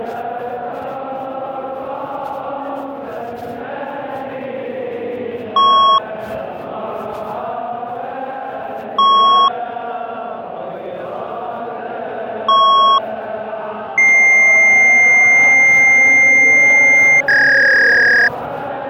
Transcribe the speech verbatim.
(no speech)